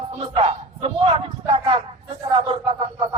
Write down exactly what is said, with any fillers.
semesta, semua diciptakan secara berpasang-pasang.